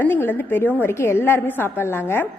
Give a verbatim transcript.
குழந்தைங்கள்லேருந்து பெரியவங்க வரைக்கும் எல்லாருமே சாப்பிட்லாங்க.